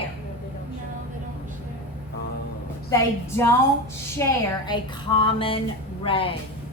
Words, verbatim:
They don't share a common ray.